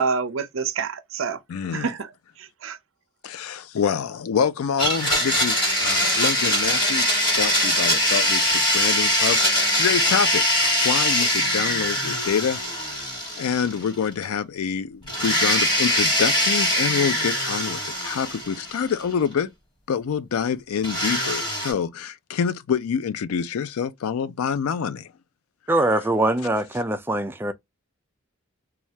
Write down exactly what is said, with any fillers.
uh, with this cat. So, mm. Well, welcome all. This is uh, Lincoln Matthews, brought to you by the Thought Leadership Branding Hub. Today's topic: why you should download your data. And we're going to have a brief round of introductions, and we'll get on with the topic. We've started a little bit, but we'll dive in deeper. So, Kenneth, would you introduce yourself, followed by Melanie? Sure, everyone. Uh, Kenneth Lang here.